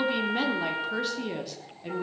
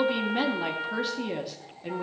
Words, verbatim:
be men like Perseus, and